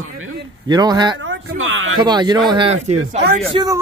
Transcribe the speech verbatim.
You don't have. Come on. Come on. You don't have to. Aren't you the